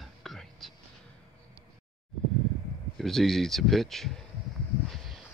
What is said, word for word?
Great. It was easy to pitch.